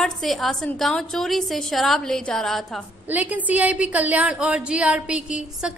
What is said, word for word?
से आसन गांव चोरी से शराब ले जा रहा था, लेकिन सीआईपी कल्याण और जीआरपी की